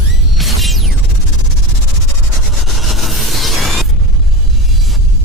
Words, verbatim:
(no speech)